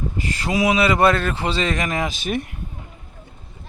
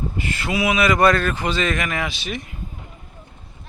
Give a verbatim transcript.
সুমনের বাড়ির খোঁজে এখানে আসি।